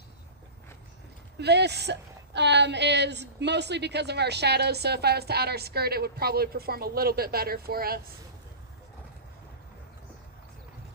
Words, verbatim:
This um, is mostly because of our shadows, so if I was to add our skirt, it would probably perform a little bit better for us.